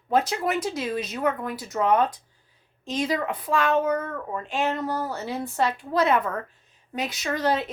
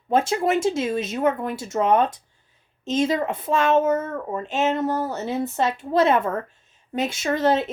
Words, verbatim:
what you're going to do is you are going to draw it, either a flower or an animal, an insect, whatever. Make sure that